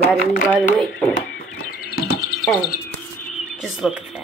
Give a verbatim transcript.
batteries, by the way. And just look at that.